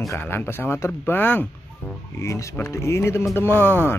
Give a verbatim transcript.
Pangkalan pesawat terbang. Ini seperti ini teman-teman.